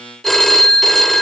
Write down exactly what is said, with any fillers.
(no speech)